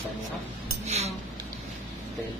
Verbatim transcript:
Del